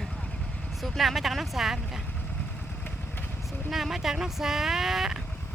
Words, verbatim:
สูบน้ำมาจากนอกสาสูบน้ำมาจากนอกสา